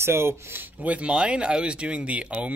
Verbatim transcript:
So with mine, I was doing the ohm